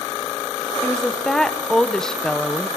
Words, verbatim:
He was a fat, oldish fellow with